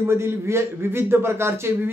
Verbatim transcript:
मधील विविध प्रकारचे विविध